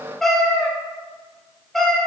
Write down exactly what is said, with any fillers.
(no speech)